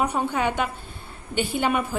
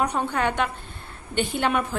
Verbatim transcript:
সংসাৰ এটাক দেখিলে আমাৰ